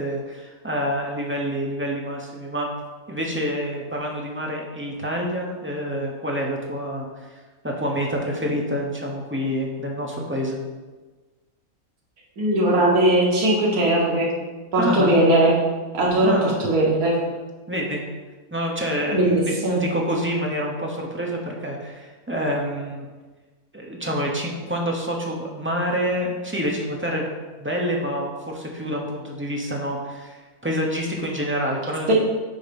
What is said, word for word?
a livelli, livelli massimi. Ma invece, parlando di mare e Italia, eh, qual è la tua, la tua meta preferita, diciamo, qui nel nostro paese? Allora, le Cinque Terre, Porto Ah, Venere, adoro Porto ah, Venere, vedi, no, cioè, di- dico bellissimo. così in maniera un po' sorpresa perché ehm, eh, diciamo, le cin- quando associo mare, sì, le Cinque Terre belle, ma forse più da un punto di vista no, paesaggistico in generale, però Spe-